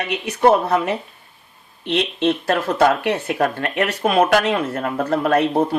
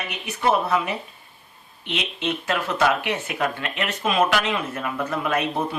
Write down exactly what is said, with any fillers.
इसको अब हमने ये एक तरफ उतार के ऐसे कर देना, और इसको मोटा नहीं होने देना, मतलब मलाई बहुत